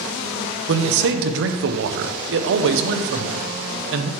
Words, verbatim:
When he essayed to drink the water, it always went from him, and